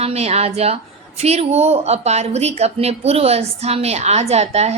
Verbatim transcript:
में आ जाओ। फिर वो अपार्वरिक अपने पूर्व अवस्था में आ जाता है।